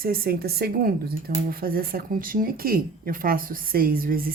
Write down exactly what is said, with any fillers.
sessenta segundos. Então, eu vou fazer essa continha aqui. Eu faço seis vezes